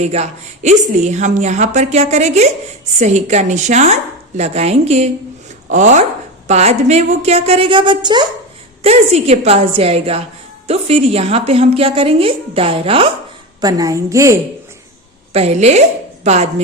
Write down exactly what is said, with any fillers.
इसलिए हम यहाँ पर क्या करेंगे, सही का निशान लगाएंगे और बाद में वो क्या करेगा बच्चा, दर्जी के पास जाएगा। तो फिर यहाँ पे हम क्या करेंगे, दायरा बनाएंगे, पहले बाद में